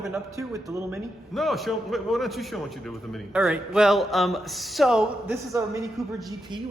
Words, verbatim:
been up to with the little Mini? No, show. Why don't you show what you did with the Mini? All right. Well, um, so this is our Mini Cooper G P.